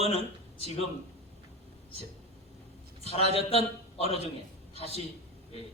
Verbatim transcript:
그거는 지금 사라졌던 언어 중에 다시